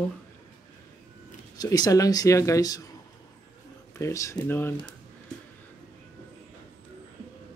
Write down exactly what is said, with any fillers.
So isa lang siya guys. Pairs, you know.